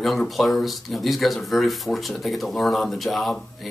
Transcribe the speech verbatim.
Younger players, you know, these guys are very fortunate. They get to learn on the job.